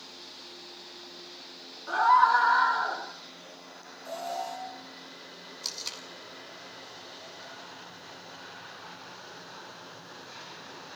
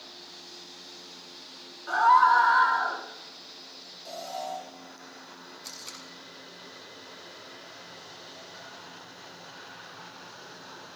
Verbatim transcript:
(no speech)